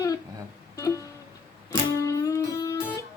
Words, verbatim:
นะครับ